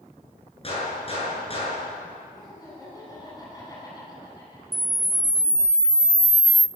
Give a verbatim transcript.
(no speech)